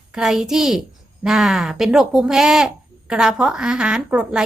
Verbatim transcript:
ใครที่น่าเป็นโรคภูมิแพ้กระเพาะอาหารกรดไหล